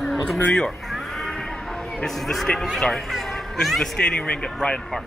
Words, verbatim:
Welcome to New York. This is the skate. Oh, sorry. This is the skating rink at Bryant Park.